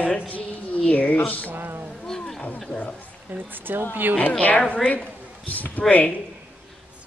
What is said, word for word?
thirty years oh, wow. of growth. And it's still beautiful. And every spring,